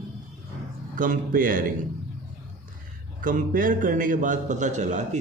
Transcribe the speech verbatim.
Comparing. Compare करने के बाद पता चला कि